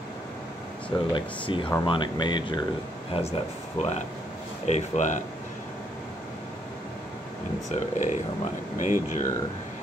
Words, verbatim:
So like C harmonic major has that flat, A flat. And so A harmonic major